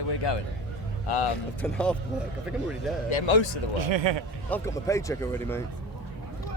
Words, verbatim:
We're going. Um, I've done half the work. I think I'm already there. Yeah, most of the work. I've got my paycheck already, mate.